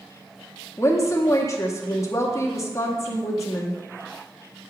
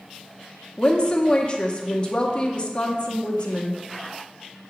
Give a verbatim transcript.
Winsome Waitress wins Wealthy Wisconsin Woodsman.